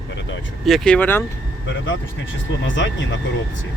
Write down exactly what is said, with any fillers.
передачу. Який варіант? Передаточне число на задній, на коробці,